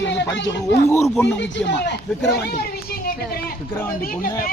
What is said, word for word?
படிச்சவங்க உங்க ஊர் பொண்ணு முக்கியமா விக்கிரவாண்டி விக்கிரவாண்டி பொண்ணு